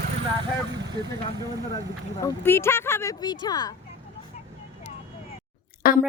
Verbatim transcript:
পিঠা খাবে পিঠা। আমরা